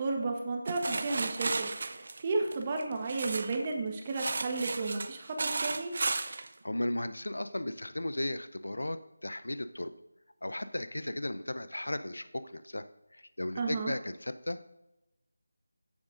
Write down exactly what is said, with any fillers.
تربة في منطقة كان فيها مشاكل، في اختبار معين يبين المشكلة اتحلت ومفيش خطر تاني؟ هم المهندسين أصلا بيستخدموا زي اختبارات تحميل التربة أو حتى أجهزة كده لمتابعة حركة الشقوق نفسها. لو النتائج بقى أها. كانت ثابتة